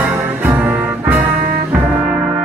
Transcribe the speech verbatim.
(no speech)